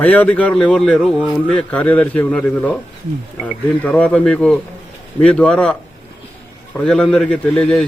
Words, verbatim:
పై అధికారులు ఎవరు లేరు, ఓన్లీ కార్యదర్శి ఉన్నారు ఇందులో. దీని తర్వాత మీకు మీ ద్వారా ప్రజలందరికీ తెలియజేసి